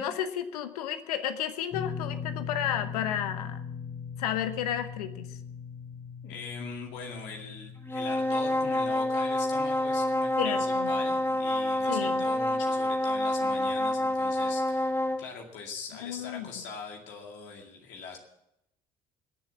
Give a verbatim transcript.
No sé si tú tuviste, eh, ¿qué síntomas tuviste tú para, para saber que era gastritis? Em, bueno, el, el ardor como en la boca del estómago es como el Sí, principal y lo sí. siento mucho, sobre todo en las mañanas. Entonces, claro, pues al estar Mm, acostado y todo, el, el